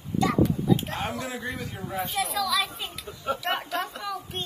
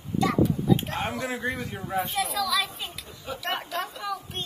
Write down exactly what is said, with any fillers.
I'm gonna agree with your rationale. So I think Darth Maul beat